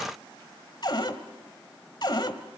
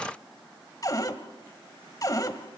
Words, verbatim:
(no speech)